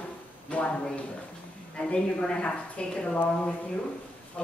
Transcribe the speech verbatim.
one waiver. And then you're going to have to take it along with you